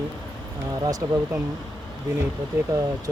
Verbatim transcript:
రాష్ట్ర ప్రభుత్వం దీని ప్రత్యేక